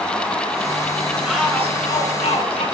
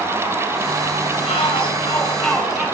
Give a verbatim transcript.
(no speech)